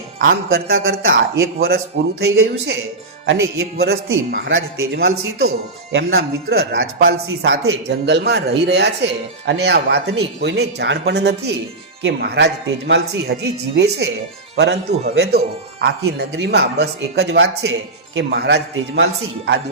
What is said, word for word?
આમ કરતા કરતા એક વર્ષ પૂરું થઈ ગયું છે અને એક વર્ષથી મહારાજ તેજમાલસિંહ તો એમના મિત્ર રાજપાલસિંહ સાથે જંગલમાં રહી રહ્યા છે અને આ વાતની કોઈને જાણ પણ નથી કે મહારાજ તેજમાલસિંહ હજી જીવે છે। પરંતુ હવે તો આખી નગરીમાં બસ એક જ વાત છે કે મહારાજ તેજમાલસિંહ આ